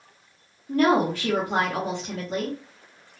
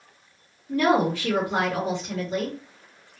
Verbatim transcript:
No, she replied almost timidly.